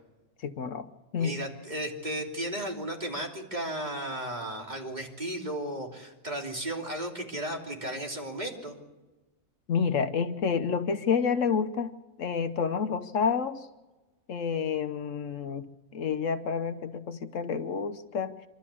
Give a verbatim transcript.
Sí, cómo no. Mm. Mira, este, ¿tienes alguna temática, algún estilo, tradición, algo que quieras aplicar en ese momento? Mira, este, lo que sí a ella le gusta, eh, tonos rosados. em, ella, para ver qué otra cosita le gusta.